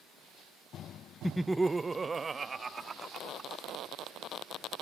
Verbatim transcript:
(no speech)